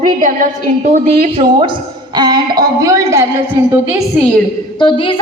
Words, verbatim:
Fruit develops into the fruits and ovule develops into the seed. So these